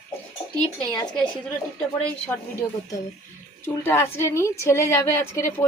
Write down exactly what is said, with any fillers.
টিপ নেই, আজকে সিঁদুরের টিপটা পরেই শর্ট ভিডিও করতে হবে। চুলটা আঁচড়ে নিই, ছেলে যাবে আজকে